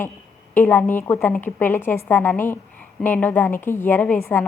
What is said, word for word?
ఇలా నీకు తనకి పెళ్లి చేస్తానని నేను దానికి ఎరవేశాను.